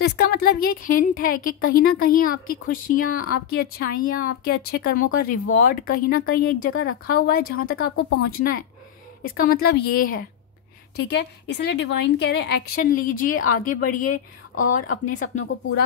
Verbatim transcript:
तो इसका मतलब ये एक हिंट है कि कहीं ना कहीं आपकी खुशियाँ, आपकी अच्छाइयाँ, आपके अच्छे कर्मों का रिवॉर्ड कहीं ना कहीं एक जगह रखा हुआ है जहाँ तक आपको पहुँचना है। इसका मतलब ये है, ठीक है। इसलिए डिवाइन कह रहे हैं एक्शन लीजिए, आगे बढ़िए और अपने सपनों को पूरा